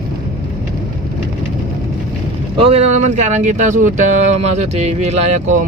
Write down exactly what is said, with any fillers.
Oke teman-teman, sekarang kita sudah masuk di wilayah Kom